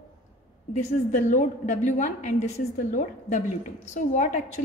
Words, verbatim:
this is the load W one and this is the load W two. So what actually